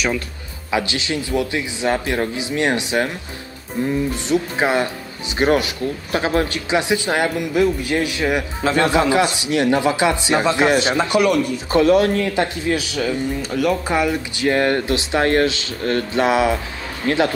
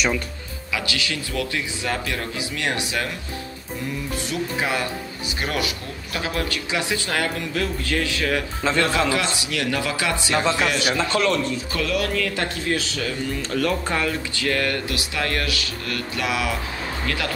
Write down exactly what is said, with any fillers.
a dziesięć złotych za pierogi z mięsem. Zupka z groszku, taka powiem ci klasyczna, jakbym był gdzieś na, na wakacjach, nie, na wakacjach, na wakacjach, wiesz, na kolonii. W kolonii taki, wiesz, lokal, gdzie dostajesz dla, nie dla